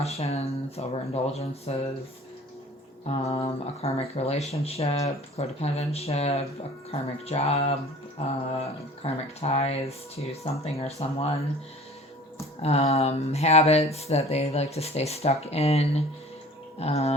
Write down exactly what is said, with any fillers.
overindulgences, um, a karmic relationship, codependentship, a karmic job, uh, karmic ties to something or someone, um, habits that they like to stay stuck in, um,